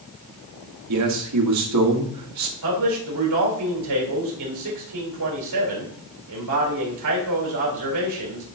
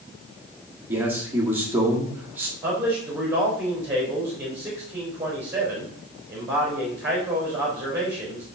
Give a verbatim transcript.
Yes, he was still... Published the Rudolphine Tables in sixteen twenty-seven, embodying Tycho's observations